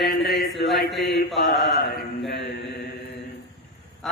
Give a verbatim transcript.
என்று சுவைத்து பாருங்கள்.